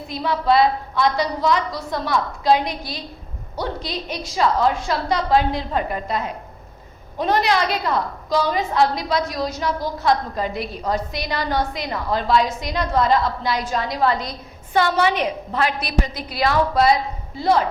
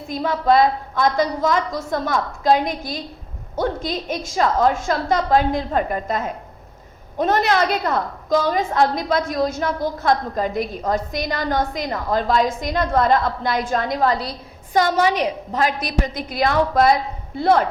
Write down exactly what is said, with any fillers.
सीमा पर आतंकवाद को समाप्त करने की उनकी इच्छा और क्षमता पर निर्भर करता है। उन्होंने आगे कहा, कांग्रेस अग्निपथ योजना को खत्म कर देगी और सेना, नौसेना और वायुसेना द्वारा अपनाई जाने वाली सामान्य भर्ती प्रक्रियाओं पर लौट